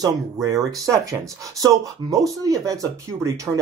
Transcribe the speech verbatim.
some rare exceptions. So most of the events of puberty turned